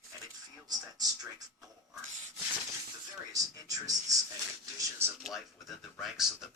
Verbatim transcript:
and it feels that strength more. The various interests and conditions of life within the ranks of the